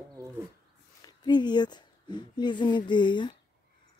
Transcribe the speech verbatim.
Привет, Лиза Медея.